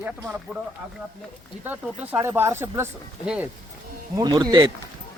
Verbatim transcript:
या तुम्हाला पुढं अजून आपले इथं टोटल साडेबाराशे प्लस हे मूर्ती आहेत.